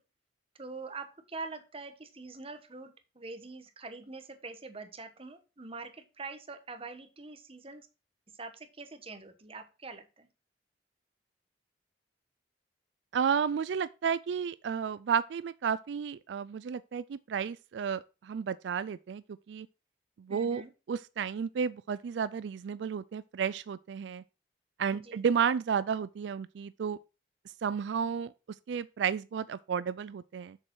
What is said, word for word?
तो आपको क्या लगता है कि सीज़नल फ्रूट, वेजीज़ खरीदने से पैसे बच जाते हैं? मार्केट प्राइस और अवेलेबिलिटी सीज़न्स हिसाब से कैसे चेंज होती है? आपको क्या लगता है? अ, मुझे लगता है कि अ, वाक़ई में काफ़ी अ, मुझे लगता है कि प्राइस अ, हम बचा लेते हैं क्योंकि वो हुँ, हुँ। उस टाइम पे बहुत ही ज़्यादा रीज़नेबल होते हैं, फ्रेश होते हैं एंड जी। डिमांड ज़्यादा होती है उनकी, तो समहाउ उसके प्राइस बहुत अफ़ोर्डेबल होते हैं।